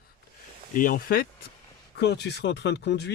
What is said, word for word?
Et en fait, quand tu seras en train de conduire,